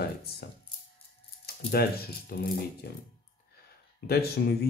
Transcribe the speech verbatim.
Дальше что мы видим? Дальше мы видим